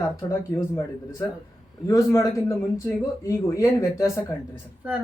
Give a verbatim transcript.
ಆರ್ಥೋಡಾಕ್ use ಮಾಡಿದ್ರಿ sir. Use ಮಾಡೋಕ್ಕಿಂತ ಮುಂಚೆಗೂ ಈಗ ಏನು ವ್ಯತ್ಯಾಸ ಕಾಣ್ತೀರಿ ಸರ್?